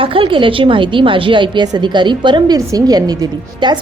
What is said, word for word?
दाखल केल्याची माहिती माजी आय पी एस अधिकारी परमबीर सिंग यांनी दिली. त्याच